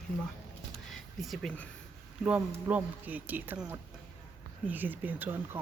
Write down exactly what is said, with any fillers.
เห็นบ่นี่จะเป็นร่วมร่วมเกจิทั้งหมดนี่ก็จะเป็นส่วนของ